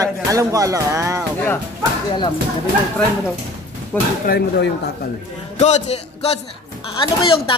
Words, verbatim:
Alam ko alam. Ah, okay. Hindi alam. Sabi mo, try mo daw. Coach, try mo daw yung takal. Coach, coach, ano ba yung takal?